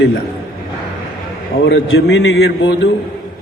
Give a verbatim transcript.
ಇಲ್ಲ. ಅವರ ಜಮೀನಿಗಿರ್ಬೋದು,